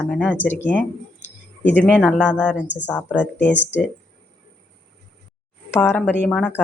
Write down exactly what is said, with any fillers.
அங்கே வச்சுருக்கேன். இதுவுமே நல்லா தான் இருந்துச்சு சாப்பிட்றதுக்கு டேஸ்ட்டு. பாரம்பரியமான க